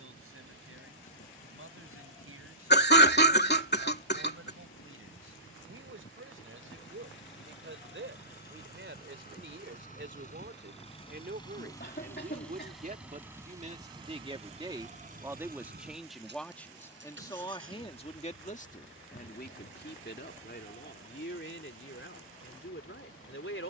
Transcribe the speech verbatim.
We was prisoners in guilt, because then we'd have as many years as we wanted and no hurry. And we wouldn't get but a few minutes to dig every day while they was changing watches. And so our hands wouldn't get blistered. And we could keep it up right along, year in and year out, and do it right. And the way it